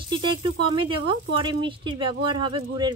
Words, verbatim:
মিষ্টিটা একটু কমই দেব, পরে মিষ্টির ব্যবহার হবে গুড়ের